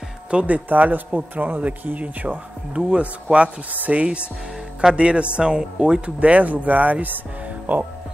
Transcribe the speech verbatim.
Todo detalhe, as poltronas aqui, gente, ó. Duas, quatro, seis. Cadeiras são oito, dez lugares. Ó,